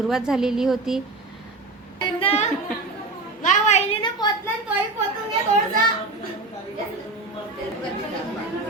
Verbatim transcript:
सुरुवात झालेली होती.